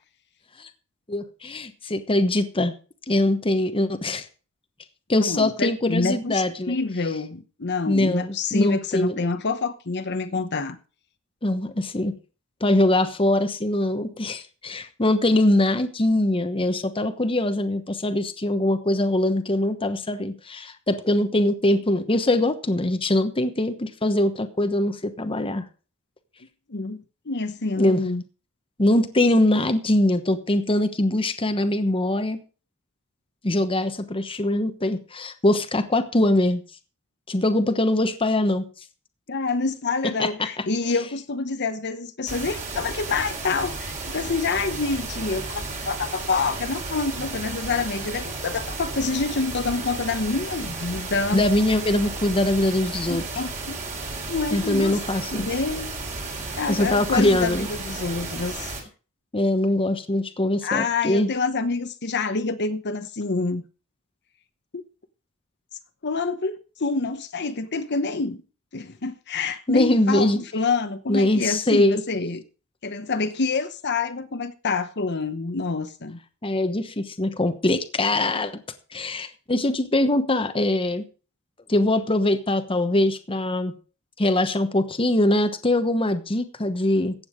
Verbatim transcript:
Eu- você acredita? Eu não tenho, eu, eu Não, só não tenho é não é curiosidade, né? possível. Não, não é Não, possível não que você não tenha tenho. uma fofoquinha para me contar. Não, assim, para jogar fora, assim, não, não tenho nadinha. Eu só tava curiosa mesmo para saber se tinha alguma coisa rolando que eu não tava sabendo. Até porque eu não tenho tempo, né? Eu sou igual tu, né? A gente não tem tempo de fazer outra coisa a não ser trabalhar. Não, e assim, eu Eu não. não tenho nadinha. Tô tentando aqui buscar na memória, jogar essa pra ti, mas não tenho. Vou ficar com a tua mesmo. Te preocupa que eu não vou espalhar, não. Ah, não espalha, não. E eu costumo dizer, às vezes as pessoas, "Ih, como é que vai e tal?" Eu falo assim, ai, gente, eu conto toda a fofoca, não falando de você necessariamente, né? Toda a fofoca, eu falo assim, gente, eu não tô dando conta da minha vida. Da minha vida, eu vou cuidar da vida dos outros. Não é Eu para também não você faço. Mas eu tava coisa da curiosa. vida dos outros. É, eu não gosto muito de conversar, Ah, eu porque tenho umas amigas que já ligam perguntando assim, fulano, não, não sei, tem tempo que eu nem, nem nem falo com vejo, fulano, como é nem que é assim, sei. você querendo saber que eu saiba como é que tá fulano, nossa. É difícil, né? Complicado. Deixa eu te perguntar, é, eu vou aproveitar talvez para relaxar um pouquinho, né? Tu tem alguma dica de